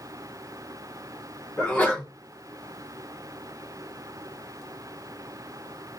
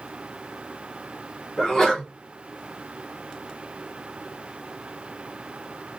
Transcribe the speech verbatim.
(no speech)